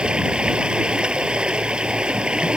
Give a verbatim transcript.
(no speech)